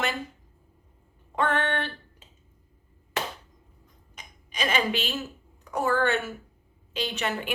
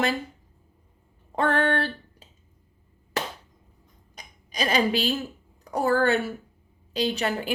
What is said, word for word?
woman or an N B or an agender.